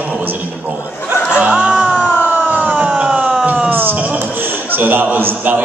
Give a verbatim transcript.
wasn't even rolling. Um, so, so that was that.